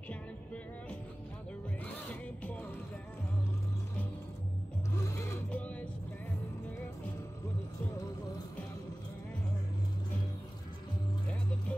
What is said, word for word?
Counting first, now the rain came pouring down. Me and Willie standing there with a soul was down the ground. And the